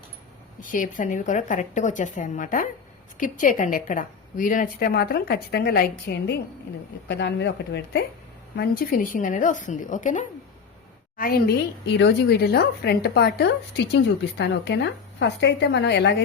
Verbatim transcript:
Shapes అనేవి కూడా కరెక్ట్గా వచ్చేస్తాయి అన్నమాట. స్కిప్ చేయకండి ఎక్కడ. వీడియో నచ్చితే మాత్రం ఖచ్చితంగా లైక్ చేయండి. ఇది ఒక్కదాని మీద ఒకటి పెడితే మంచి ఫినిషింగ్ అనేది వస్తుంది. ఓకేనా? హాయ్ అండి, ఈరోజు వీడియోలో ఫ్రంట్ పార్ట్ స్టిచ్చింగ్ చూపిస్తాను. ఓకేనా? ఫస్ట్ అయితే మనం ఎలాగైతే